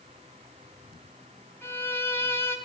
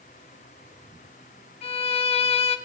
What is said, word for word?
(no speech)